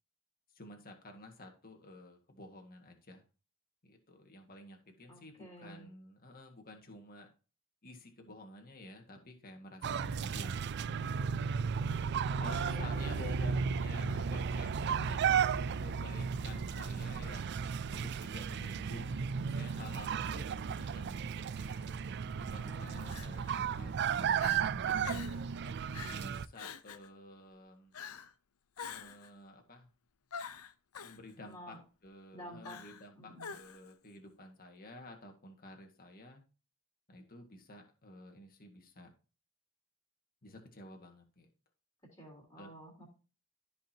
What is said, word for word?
Cuman sa karena satu, eee, kebohongan aja, gitu. Yang paling nyakitin sih Oke. bukan heeh, bukan cuma isi kebohongannya ya, tapi kayak merasa bersalah gitu. Kalau misalnya bohongnya bohongnya menyelewengkan misalnya yang nggak terbukti gitu ya, hal-hal yang nggak nggak terbukti eee, apa namanya, bisa, mmm, eee, apa, memberi dampak Emang ke heeh, dampak memberi dampak ke mhm. kehidupan saya ataupun karir saya, nah itu bisa, eee, ini sih bisa bisa kecewa banget gitu. Kecewa, Eee oh.